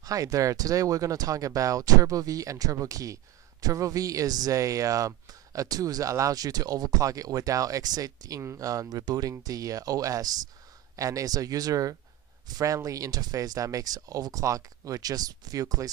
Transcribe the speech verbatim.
Hi there, today we're going to talk about TurboV and TurboKey. TurboV is a, uh, a tool that allows you to overclock it without exiting and uh, rebooting the uh, O S, and it's a user-friendly interface that makes overclock with just a few clicks